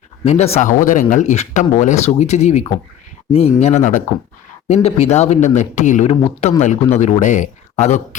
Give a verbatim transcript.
നിന്റെ സഹോദരങ്ങൾ ഇഷ്ടം പോലെ സുഖിച്ച് ജീവിക്കും. നീ ഇങ്ങനെ നടക്കും. നിന്റെ പിതാവിൻ്റെ നെറ്റിയിൽ ഒരു മുത്തം നൽകുന്നതിലൂടെ അതൊക്കെ